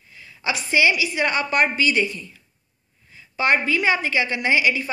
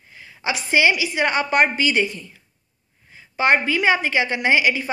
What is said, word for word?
अब सेम इसी तरह आप पार्ट बी देखें। पार्ट बी में आपने क्या करना है,